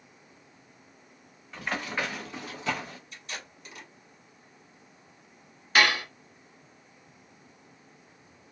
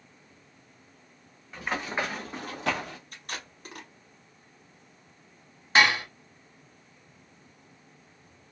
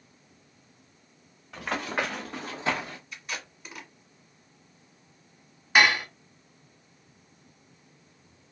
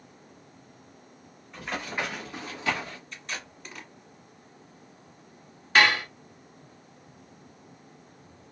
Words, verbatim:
(no speech)